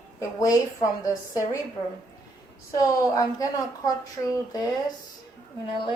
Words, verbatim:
away from the cerebrum. So I'm gonna cut through this in a little